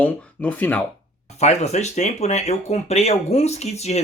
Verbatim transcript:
no final. Faz bastante tempo, né? Eu comprei alguns kits de